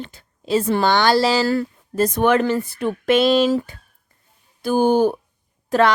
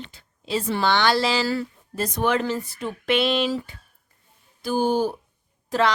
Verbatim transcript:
is malen. This word means to paint, to